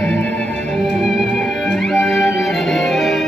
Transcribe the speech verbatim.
(no speech)